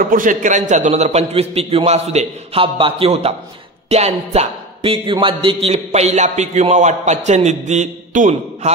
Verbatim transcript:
भरपूर शेतकऱ्यांचा दोन हजार पंचवीस पीक विमा असू दे हा बाकी होता, त्यांचा पीक विमा देखील पहिला पीक विमा वाटपाच्या निधीतून हा